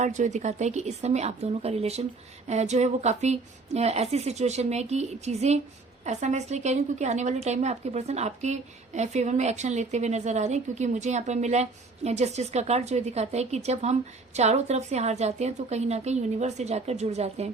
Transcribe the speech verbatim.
जो दिखाता है कि इस समय आप दोनों का रिलेशन जो है वो काफी ऐसी सिचुएशन में है कि चीजें, ऐसा मैं इसलिए कह रही हूँ क्योंकि आने वाले टाइम में आपके पर्सन आपके फेवर में एक्शन लेते हुए नजर आ रहे हैं, क्योंकि मुझे यहाँ पर मिला है जस्टिस का कार्ड जो दिखाता है कि जब हम चारों तरफ से हार जाते हैं तो कहीं ना कहीं यूनिवर्स से जाकर जुड़ जाते हैं।